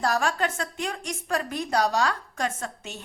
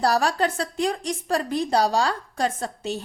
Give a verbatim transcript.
दावा कर सकती है और इस पर भी दावा कर सकते हैं।